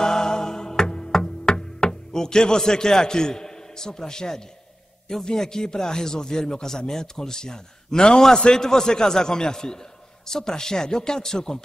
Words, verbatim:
O que você quer aqui? Sou Praxedes. Eu vim aqui para resolver meu casamento com Luciana. Não aceito você casar com minha filha. Sou Praxedes, eu quero que o senhor compreenda.